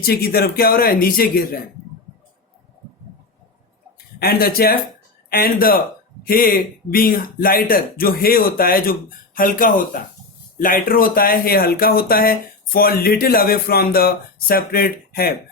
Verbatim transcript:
नीचे की तरफ क्या हो रहा है, नीचे गिर रहा है. And the chef and the hey being lighter, जो हे होता है जो हल्का होता है, लाइटर होता है, हे हल्का होता है, fall little away from the separate have,